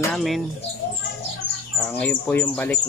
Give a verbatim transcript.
namin. Uh, ngayon po yung balik